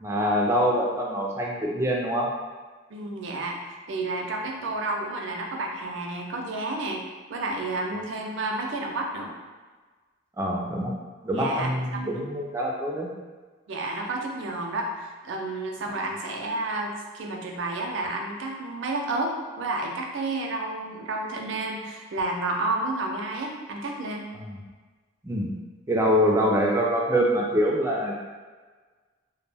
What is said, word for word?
mà rau vẫn còn màu xanh tự nhiên đúng không? Ừ, dạ thì là trong cái tô rau của mình là nó có bạc hà nè, có giá nè, với lại à, mua thêm à, mấy trái đậu bắp nữa. Ờ, đậu bắp, đậu bắp Dạ ăn xong. cũng khá là tốt đấy. Dạ nó có chất nhờn đó. Ừm, xong rồi anh sẽ à, khi mà trình bày á là anh cắt mấy lát ớt với lại cắt cái rau rau thịt nêm là ngò om với ngò gai á, anh cắt lên. Ờ. Ừ. Cái rau rau đấy rau, rau thơm mà kiểu là